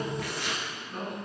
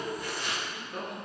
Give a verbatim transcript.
No.